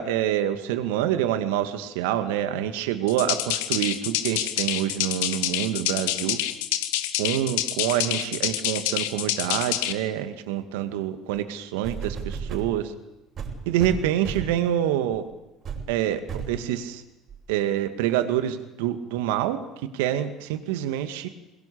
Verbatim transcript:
é, o ser humano ele é um animal social, né? A gente chegou a construir tudo que a gente tem hoje no, no mundo, no Brasil, com, com a, gente, a gente montando comunidades, né? A gente montando conexões das pessoas. E de repente vem o, é, esses é, pregadores do, do mal que querem simplesmente